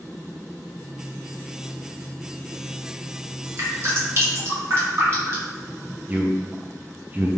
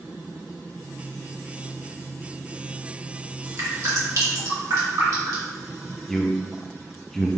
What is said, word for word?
You you